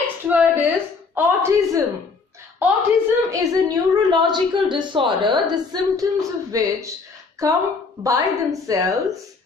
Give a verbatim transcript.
Next word is autism. Autism is a neurological disorder, the symptoms of which come by themselves